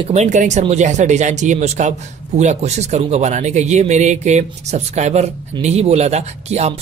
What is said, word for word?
Comment करेंगे sir मुझे ऐसा डिजाइन चाहिए, मैं उसका पूरा कोशिश करूंगा बनाने का। ये मेरे एक सब्सक्राइबर ने ही बोला था कि आप